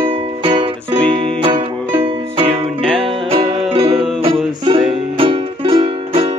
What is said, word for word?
the sweet words you never will say.